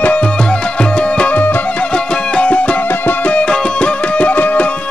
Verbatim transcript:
(no speech)